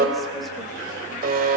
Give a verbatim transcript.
This was